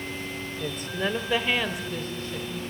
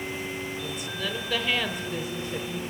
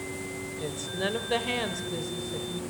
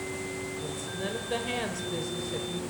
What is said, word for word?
It's none of the hands business if you